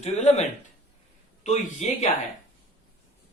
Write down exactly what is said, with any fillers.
Development. तो ये क्या है?